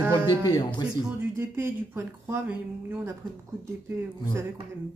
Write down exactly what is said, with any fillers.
C'est pour euh, le D P, on précise. C'est pour du D P, du point de croix, mais nous on a pris beaucoup de D P, vous ouais. savez qu'on aime